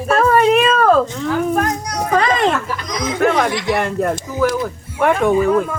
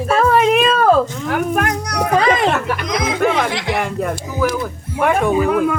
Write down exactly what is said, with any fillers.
How are you? I'm fine. Fine. Mpewa vijanja tu wewe. Watu wewe.